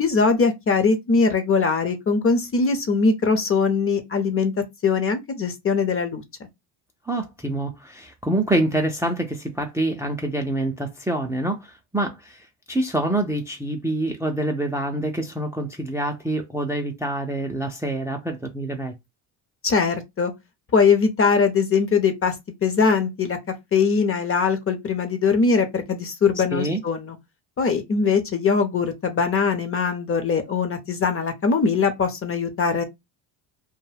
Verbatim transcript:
Episodi a chi ha ritmi irregolari con consigli su microsonni, alimentazione e anche gestione della luce. Ottimo. Comunque è interessante che si parli anche di alimentazione, no, ma ci sono dei cibi o delle bevande che sono consigliati o da evitare la sera per dormire me Certo, puoi evitare ad esempio dei pasti pesanti, la caffeina e l'alcol prima di dormire perché disturbano il sì? sonno. Poi invece yogurt, banane, mandorle o una tisana alla camomilla possono aiutare